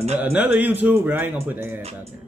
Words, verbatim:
Another YouTuber, I ain't gonna put their ass out there.